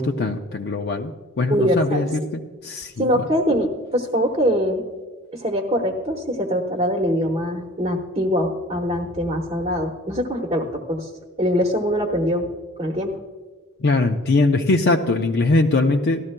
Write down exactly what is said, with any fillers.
tan, tan global. Bueno, no sabría universal, sí. decirte. Sí, Sino que va. diri- pues supongo que sería correcto si se tratara del idioma nativo hablante más hablado. No sé cómo explicarlo, pero pues el inglés todo el mundo lo aprendió con el tiempo. Claro, entiendo. Es que exacto, el inglés eventualmente